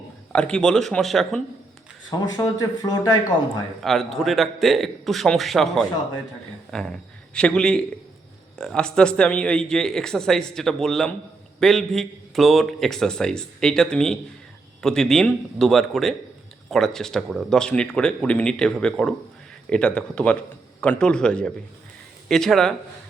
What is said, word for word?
আর কি বলো সমস্যা? এখন সমস্যা হচ্ছে ফ্লোটাই কম হয় আর ধরে রাখতে একটু সমস্যা হয়। হ্যাঁ, সেগুলি আস্তে আস্তে আমি এই যে এক্সারসাইজ যেটা বললাম পেলভিক ফ্লোর এক্সারসাইজ, এইটা তুমি প্রতিদিন দুবার করে করার চেষ্টা করো, দশ মিনিট করে কুড়ি মিনিট এভাবে করো, এটা দেখো তোমার কন্ট্রোল হয়ে যাবে। এছাড়া